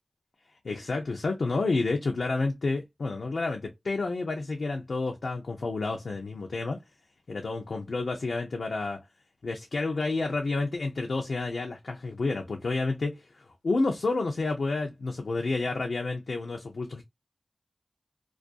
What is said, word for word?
Exacto, exacto, ¿no? Y de hecho, claramente, bueno, no claramente, pero a mí me parece que eran todos, estaban confabulados en el mismo tema. Era todo un complot básicamente para ver si que algo caía rápidamente, entre todos se iban a hallar las cajas que pudieran, porque obviamente uno solo no se iba a poder, no se podría hallar rápidamente uno de esos bultos.